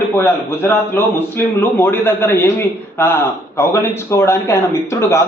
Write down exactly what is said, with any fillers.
పోయాలి. గుజరాత్లో ముస్లింలు మోడీ దగ్గర ఏమి కౌగలించుకోవడానికి ఆయన మిత్రుడు కాదు.